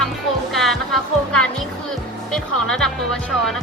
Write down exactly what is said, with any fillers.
ทำโครงการนะคะโครงการนี้คือเป็นของระดับปวชนะคะ